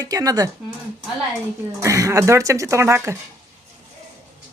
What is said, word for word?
ಅನ್ನೋದು ದೊಡ್ಡ ಚಮಚಿ ತಗೊಂಡು ಹಾಕ